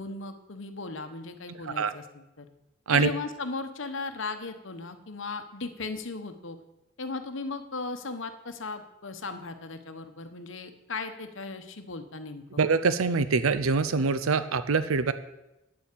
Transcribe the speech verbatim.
मग तुम्ही बोला म्हणजे काही हां. बोलायचं असेल तर. मग आणि जेव्हा समोरच्याला राग येतो ना किंवा डिफेन्सिव्ह होतो, तेव्हा तुम्ही मग अ, संवाद कसा अ, सांभाळता त्याच्याबरोबर? म्हणजे काय त्याच्याशी बोलता नेमकं? बघा कसं आहे माहिती आहे का, जेव्हा समोरचा आपला फीडबॅक